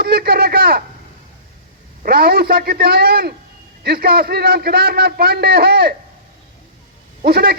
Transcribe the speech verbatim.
कर रखा। राहुल साकेत्यायन जिसका असली नाम केदारनाथ पांडे है, उसने